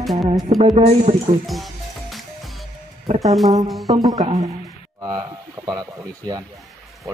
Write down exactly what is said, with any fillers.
cara sebagai berikut. Pertama, pembukaan. Pak Kepala Kepolisian